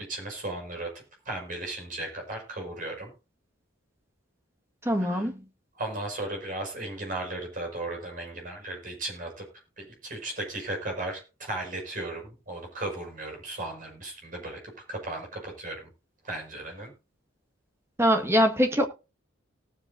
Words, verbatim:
İçine soğanları atıp pembeleşinceye kadar kavuruyorum. Tamam. Ondan sonra biraz enginarları da doğradığım enginarları da içine atıp bir iki üç dakika kadar terletiyorum. Onu kavurmuyorum. Soğanların üstünde bırakıp kapağını kapatıyorum tencerenin. Tamam. Ya peki